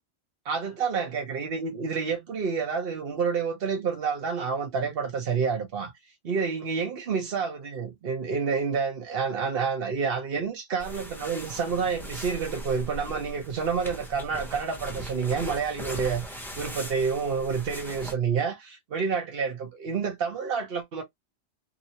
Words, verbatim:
அதுதான் நான் கேட்கிறேன். இது இதுல எப்படி அதாவது உங்களுடைய ஒத்துழைப்பு இருந்தால் தான் அவன் திரைப்படத்த சரியா எடுப்பான். இது இங்க எங்க மிஸ் ஆகுது? இந்த இந்த இந்த அந் அந் அந் அது என்ன காரணத்தினால இந்த சமுதாயம் இப்படி சீர்கெட்டு போய் இப்ப நம்ம நீங்க சொன்ன மாரி அந்த கர்நா கன்னட படத்த சொன்னீங்க. மலையாளிகளுடைய விருப்பத்தையும், ஒரு தெரிவையும் சொன்னீங்க. வெளிநாட்டில இருக்க இந்த தமிழ்நாட்டுல